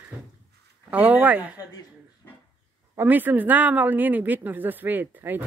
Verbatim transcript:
Ali ovaj... Pa mislim znam, ali nije ni bitno za svet. Ajde.